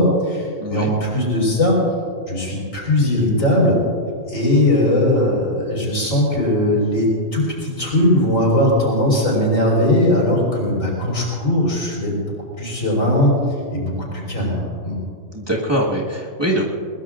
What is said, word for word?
Mais en Ouais. plus de ça, je suis plus irritable et heu, je sens que les tout petits trucs vont avoir tendance à m'énerver alors que, bah, quand je cours, je vais être beaucoup plus serein et beaucoup plus calme. Mmh. D'accord, oui. Oui, donc